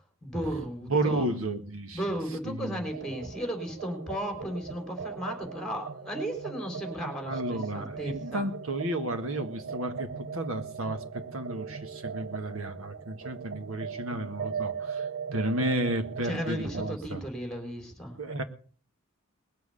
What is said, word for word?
Brutto, Bruto, dici. brutto. Tu cosa ne Sì. pensi? Io l'ho visto un po', poi mi sono un po' fermato, però all'Insta non sembrava la stessa Allora, altezza. intanto io, guarda, io ho visto qualche puntata, stavo aspettando che uscisse in lingua italiana, perché sinceramente in lingua originale non lo so, per me C'erano perde i di cosa. sottotitoli, l'ho visto. Eh,